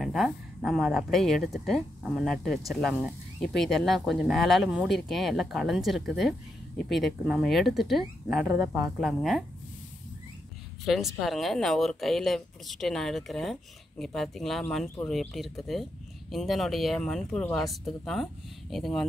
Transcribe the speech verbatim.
வேண்டாம், நம்ம அதை அப்படியே எடுத்துகிட்டு நம்ம நட்டு வச்சிடலாமுங்க. இப்போ இதெல்லாம் கொஞ்சம் மேலால் மூடியிருக்கேன், எல்லாம் களைஞ்சிருக்குது. இப்போ இதை நம்ம எடுத்துகிட்டு நடுறதை பார்க்கலாமுங்க. ஃப்ரெண்ட்ஸ் பாருங்கள், நான் ஒரு கையில் பிடிச்சிட்டு நான் எடுக்கிறேன். இங்கே பார்த்தீங்களா மண்புழு எப்படி இருக்குது. இதனுடைய மண்புழு வாசத்துக்கு தான் இதுங்க வந்து